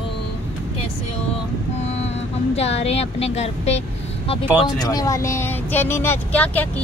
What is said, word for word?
कैसे हो? हम जा रहे हैं अपने घर पे, अभी पहुंचने वाले हैं। जेनी ने आज क्या क्या किया